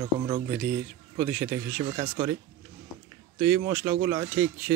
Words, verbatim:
রকম রোগ ব্যাধির প্রতিষেধক হিসেবে কাজ করে। তো এই মশলাগুলো ঠিক